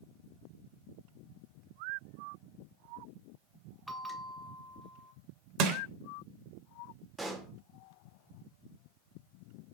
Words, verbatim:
(no speech)